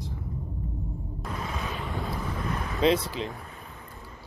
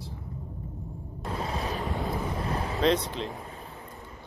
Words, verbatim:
Basically,